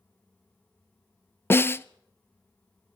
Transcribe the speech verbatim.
(no speech)